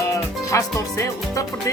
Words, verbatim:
खास तौर से उत्तर प्रदेश